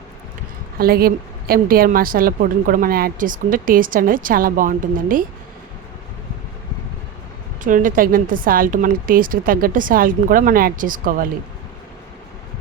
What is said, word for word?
అలాగే ఎంటీఆర్ మసాలా పొడిని కూడా మనం యాడ్ చేసుకుంటే టేస్ట్ అనేది చాలా బాగుంటుందండి. చూడండి, తగినంత సాల్ట్, మనకి టేస్ట్కి తగ్గట్టు సాల్ట్ని కూడా మనం యాడ్ చేసుకోవాలి.